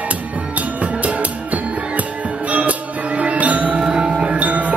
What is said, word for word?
(no speech)